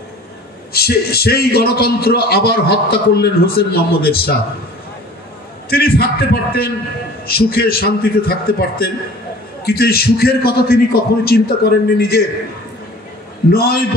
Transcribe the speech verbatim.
সেই গণতন্ত্র আবার হত্যা করলেন হোসেন মোহাম্মদ এরশাদ। তিনি থাকতে পারতেন, সুখে শান্তিতে থাকতে পারতেন, কিন্তু এই সুখের কথা তিনি কখনো চিন্তা করেননি নিজের। নয়